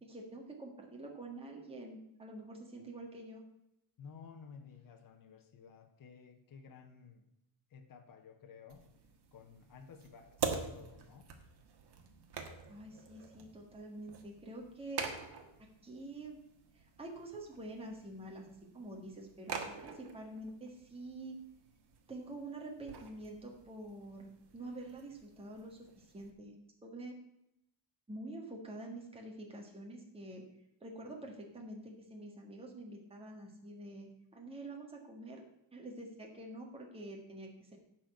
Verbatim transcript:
y que tengo que compartirlo con alguien. A lo mejor se siente igual que yo. No, no me digas la universidad. Qué, qué gran etapa, yo creo, con altas y bajas, sobre todo, ¿no? Ay, sí, sí, totalmente. Creo que aquí hay cosas buenas y malas, así como dices, pero principalmente sí tengo un arrepentimiento por no haberla disfrutado lo suficiente. Estuve muy enfocada en mis calificaciones que recuerdo perfectamente que si mis amigos me invitaban así de, Anel, vamos a comer, les decía que no porque tenía que hacer.